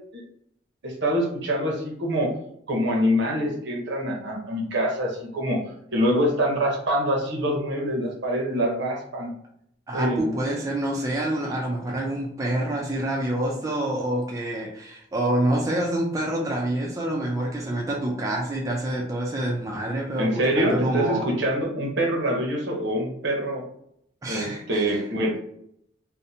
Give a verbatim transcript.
He estado escuchando así como, como animales que entran a, a- a mi casa, así como que luego están raspando así los muebles, las paredes, las raspan. Ah, pu- Eh, puede ser, no sé, algún- a lo mejor algún perro así rabioso o que, o no sé, o sea, un perro travieso a lo mejor que se meta a tu casa y te hace de todo ese desmadre, pero ¿En serio? buscando ¿Estás como, escuchando un perro rabioso o un perro, este, güey?